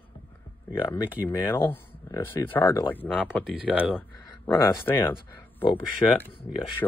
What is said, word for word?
We got Mickey Mantle. Yeah, see, it's hard to like not put these guys on. Run out of stands. Bo Bichette. You got